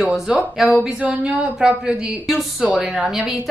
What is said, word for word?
Avevo bisogno proprio di più sole nella mia vita